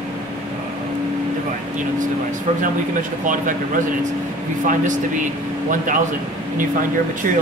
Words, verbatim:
uh, device, you know, this device. For example, you can measure the quality factor of resonance. If you find this to be one thousand and you find your material